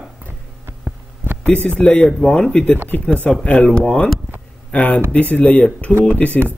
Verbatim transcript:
This is layer one with the thickness of L one, and this is layer two. This is